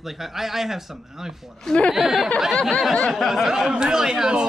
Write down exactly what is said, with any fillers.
Like, I, I have something. Let me pull it up. I don't really have